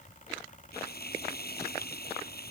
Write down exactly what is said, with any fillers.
(no speech)